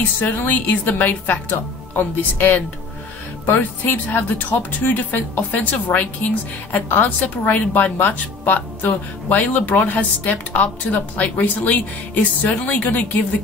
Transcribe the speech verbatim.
certainly is the main factor on this end. Both teams have the top two offensive rankings and aren't separated by much, but the way LeBron has stepped up to the plate recently is certainly going to give the